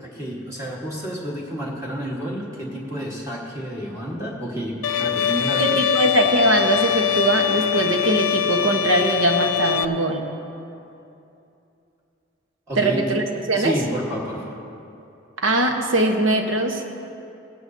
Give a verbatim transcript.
Ok, o sea, justo después de que marcaron el gol, ¿qué tipo de saque de banda? Ok, repetime las ¿Qué tipo de saque de banda se efectúa después de que el equipo contrario haya marcado un gol? ¿Te Ok, repito las sí, opciones? porfa, porfa. A, seis metros.